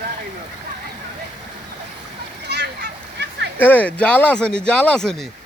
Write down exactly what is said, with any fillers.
এরে জাল আসেনি জাল আসেনি